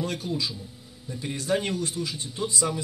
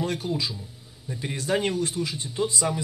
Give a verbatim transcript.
оно и к лучшему. На переиздании вы услышите тот самый